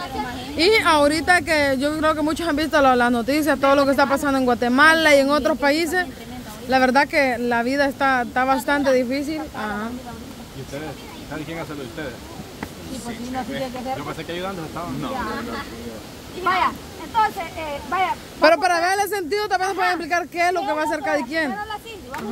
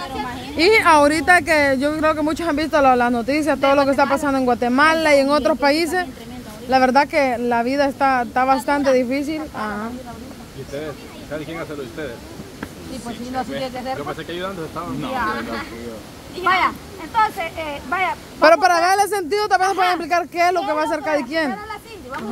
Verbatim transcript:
Y ahorita que yo creo que muchos han visto las noticias, todo lo que está pasando en Guatemala y en otros países, la verdad que la vida está, está bastante difícil. Ajá. ¿Y ustedes? ¿Saben quién hace lo de ustedes? Sí, pues sí, no, sí, sí, hacer. Yo pensé que ayudando estaban. No, no, no. Vaya, entonces, eh, vaya. Pero para ver el sentido, también se pueden explicar qué es lo que va a hacer cada quien.